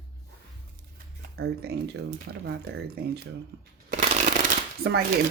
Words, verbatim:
Earth angel. What about the earth angel? Somebody getting